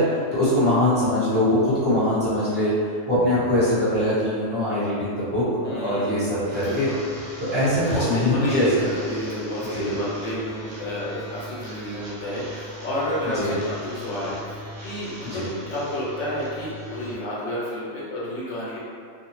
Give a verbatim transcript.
तो उसको महान समझ लो, वो खुद को महान समझ ले, वो अपने आप को ऐसे बताएगा कि you know I reading the book और ये सब करके, तो ऐसा कुछ नहीं बहुत बढ़िया जैसे चीज़ है ये तो बहुत सही जी, बात बोली एकदम अ, काफ़ी ज़रूरी होता है। और मेरा आपसे जी, एक अंतिम सवाल है कि मतलब जी। क्या आपको लगता है कि कोई यादगार फ़िल्म एक अधूरी कहानी है?